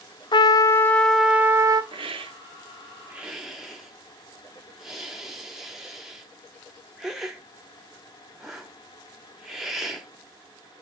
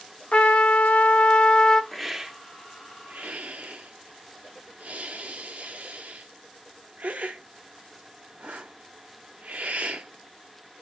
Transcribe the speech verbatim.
(no speech)